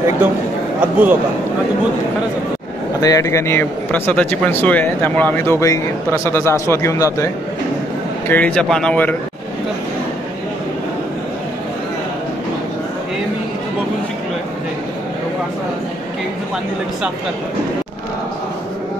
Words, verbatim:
एकदम अद्भुत होता. अद्भुत खरंच. आता या ठिकाणी प्रसादाची पण सोय आहे, त्यामुळे आम्ही दोघंही प्रसादाचा आस्वाद घेऊन जातोय. केळीच्या पानावर हे मी इथं बघून शिकलोय, म्हणजे लोक असं केळीचं पान दिलं की साफ करतात.